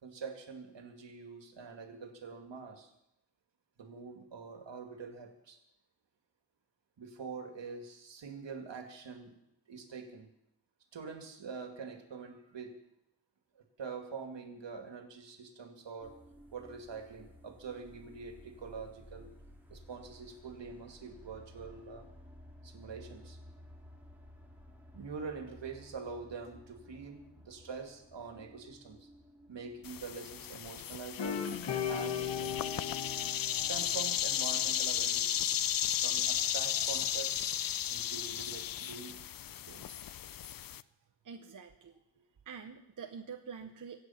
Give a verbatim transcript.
construction, energy use, and agriculture on Mars, the moon, or orbital habits before a single action is taken. Students uh, can experiment with terraforming uh, energy systems or water recycling. Observing immediate ecological responses is fully immersive virtual uh, simulations. Neural interfaces allow them to feel the stress on ecosystems, making the lessons emotionalized and hands-on. It transforms environmental awareness from abstract concepts into intellectually. Exactly. And the interplanetary